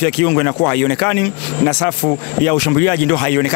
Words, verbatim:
ya kiungo inakuwa haionekani na safu ya ushambuliaji ndio haionekani.